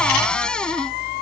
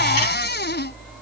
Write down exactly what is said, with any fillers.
(no speech)